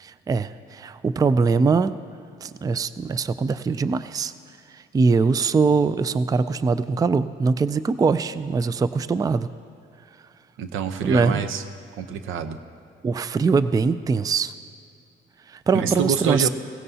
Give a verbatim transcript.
É, o problema é, é só quando é frio demais. E eu sou, eu sou um cara acostumado com calor. Não quer dizer que eu goste, mas eu sou acostumado, Então o frio é né? mais complicado. O frio é bem intenso. Para Mas para tu você ter gostou uma, de.